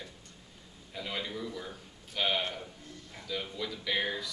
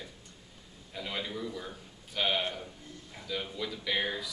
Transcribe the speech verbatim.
Had no idea where we were. Uh, had to avoid the bears.